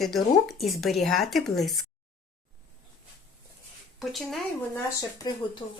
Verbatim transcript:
до рук і зберігати блиск. Починаємо наше приготування